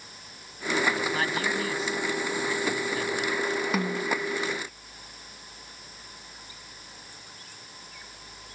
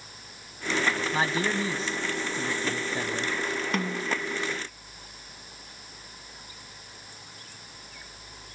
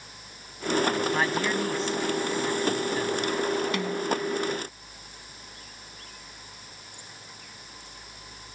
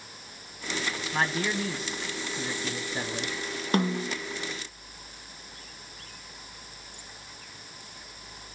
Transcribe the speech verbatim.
My dear niece.